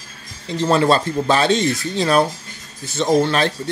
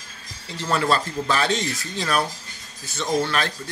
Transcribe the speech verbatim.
And you wonder why people buy these. You know, this is an old knife, but